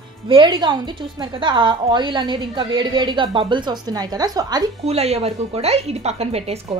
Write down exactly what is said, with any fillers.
వేడిగా ఉంది, చూస్తున్నారు కదా ఆ ఆయిల్ అనేది ఇంకా వేడివేడిగా బబుల్స్ వస్తున్నాయి కదా. సో అది కూల్ అయ్యే వరకు కూడా ఇది పక్కన పెట్టేసుకోవాలి.